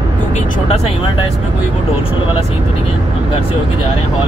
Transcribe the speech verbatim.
क्योंकि छोटा सा इवेंट है, इसमें कोई वो ढोल शोल वाला सीन तो नहीं है। हम घर से होके जा रहे हैं, हॉल